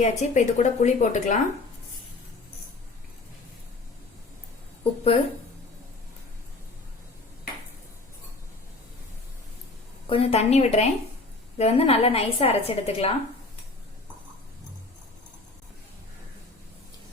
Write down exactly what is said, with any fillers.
இப்ப இது கூட புளி போட்டுக்கலாம், உப்பு, கொஞ்சம் தண்ணி விடுறேன். இதை வந்து நல்லா நைஸா அரைச்சு எடுத்துக்கலாம்.